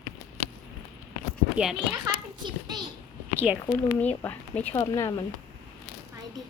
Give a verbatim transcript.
เกลียดนี่นะคะเป็นคิตตี้เกลียดคุรุมิว่ะไม่ชอบหน้ามันไปดิ